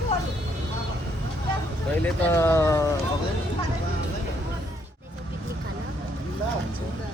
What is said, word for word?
पहिले त